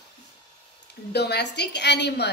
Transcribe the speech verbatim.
Domestic animal.